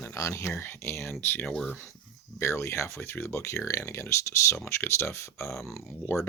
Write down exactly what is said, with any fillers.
on here, and you know we're barely halfway through the book here, and again, just so much good stuff. Um, War